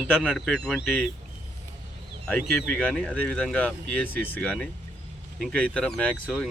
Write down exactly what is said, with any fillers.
centre నడిపేటువంటి IKP కానీ అదేవిధంగా పిఎస్సిస్ కానీ ఇంకా ఇతర మ్యాథ్స్